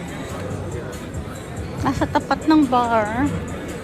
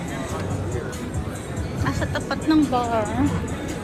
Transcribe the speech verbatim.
Nasa tapat ng bar.